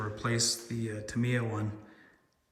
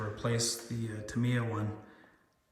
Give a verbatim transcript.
replace the uh, Tamiya one.